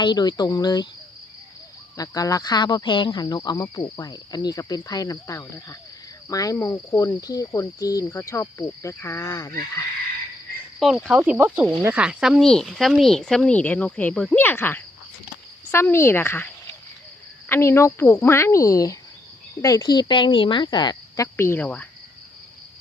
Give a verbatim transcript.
โดยตรงเลยแล้วก็ราคาบ่แพงค่ะนกเอามาปลูกไว้อันนี้ก็เป็นไผ่น้ำเต่านะคะไม้มงคลที่คนจีนเขาชอบปลูกนะคะนี่ค่ะต้นเขาสิบ่สูงเลยค่ะซ้ำนี่ซ้ำนี่ซ้ำนี่เดี๋ยวนกเทเบิร์กเนี่ยค่ะซ้ำนี่แหละค่ะอันนี้นกปลูกม้านี่ได้ที่แปลงนี่มากกับจักปีแล้ววะ